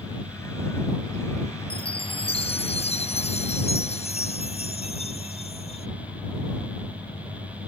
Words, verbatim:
(no speech)